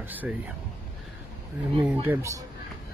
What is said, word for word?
See, me and Deb's